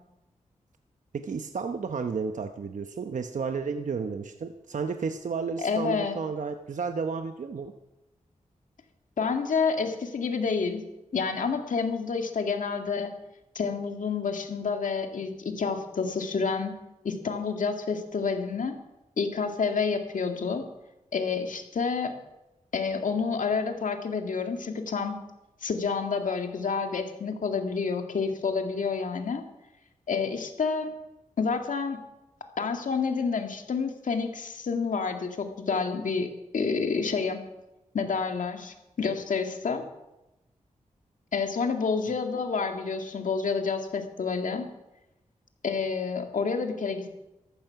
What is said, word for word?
Peki İstanbul'da hangilerini takip ediyorsun? Festivallere gidiyorum demiştin. Sence festivaller İstanbul'da şu an Evet. gayet güzel devam ediyor mu? Bence eskisi gibi değil. Yani ama Temmuz'da işte genelde Temmuz'un başında ve ilk iki haftası süren İstanbul Jazz Festivali'ni İ K S V yapıyordu. Ee, işte e, onu ara ara takip ediyorum. Çünkü tam sıcağında böyle güzel bir etkinlik olabiliyor, keyifli olabiliyor yani. Ee, işte zaten en son ne dinlemiştim? Phoenix'in vardı çok güzel bir e, şeyi, ne derler, gösterisi. Ee, sonra Bozcaada var biliyorsun. Bozcaada Jazz Festivali. Ee, oraya da bir kere